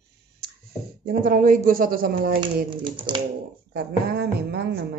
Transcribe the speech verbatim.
Jangan terlalu ego satu sama lain gitu. Karena memang namanya